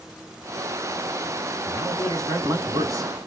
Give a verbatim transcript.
The alligators aren't much worse.